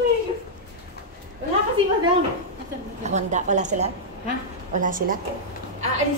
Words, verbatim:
Wala kasi madam. Handa, wala sila? Ha? Wala sila? Aalis